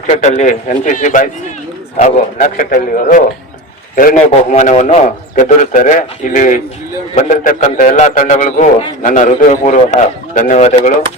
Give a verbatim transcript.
ನಕ್ಷಟಲ್ಲಿ N C C boys ಹಾಗೂ ನಕ್ಷಟಲ್ಲಿ ಅವರು ಎರಡನೇ ಬಹುಮಾನವನ್ನು ಗೆದ್ದಿರುತ್ತಾರೆ. ಇಲ್ಲಿ ಬಂದಿರತಕ್ಕಂತ ಎಲ್ಲಾ ತಂಡಗಳಿಗೂ ನನ್ನ ಹೃದಯಪೂರ್ವಕ ಧನ್ಯವಾದಗಳು.